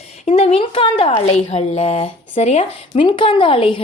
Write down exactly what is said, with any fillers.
இந்த மின்காந்த அலைகளில் சரியா மின்காந்த அலைகள்